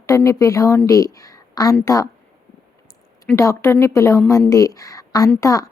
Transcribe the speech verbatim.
డాక్టర్ని పిలవండి అంత డాక్టర్ని పిలవమంది అంతా